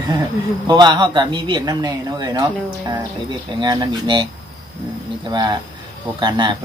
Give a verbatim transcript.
เพราะว่าเฮาก็มีเวียกน้ำแน่เนาะเอ้ยเนาะอ่าไปเวียกไปงานนำอีกแน่มีแต่ว่าโอกาสหน้า